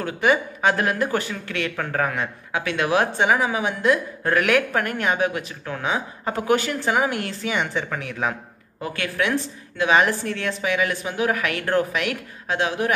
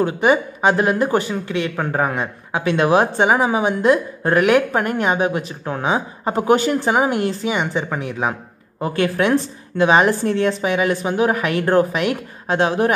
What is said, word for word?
கொடுத்து அதுலேருந்து question create பண்ணுறாங்க. அப்போ இந்த வேர்ட்ஸ் எல்லாம் நம்ம வந்து ரிலேட் பண்ணி ஞாபகம் வச்சுக்கிட்டோம்னா அப்போ கொஸ்டின்ஸ் எல்லாம் நம்ம ஈஸியாக ஆன்சர் பண்ணிடலாம். ஓகே ஃப்ரெண்ட்ஸ், இந்த வாலஸ்னீரியா ஸ்பைரலிஸ் வந்து ஒரு ஹைட்ரோஃபைட், அதாவது ஒரு